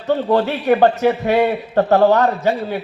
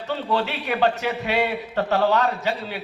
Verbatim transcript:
तुम गोदी के बच्चे थे तो तलवार जंग में